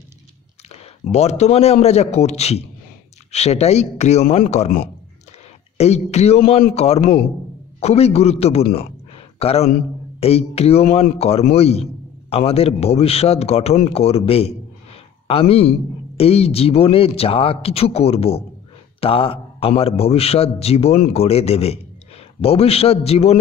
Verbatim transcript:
বর্তমানে আমরা যা করছি সেটাই ক্রিয়মান কর্ম। এই ক্রিয়মান কর্ম খুবই গুরুত্বপূর্ণ, কারণ এই ক্রিয়মান কর্মই আমাদের ভবিষ্যৎ গঠন করবে। আমি এই জীবনে যা কিছু করব তা আমার ভবিষ্যৎ জীবন গড়ে দেবে। ভবিষ্যৎ জীবনে